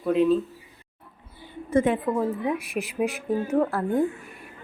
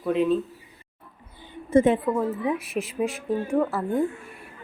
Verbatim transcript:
করে নিই। তো দেখো বন্ধুরা, শেষমেশ কিন্তু আমি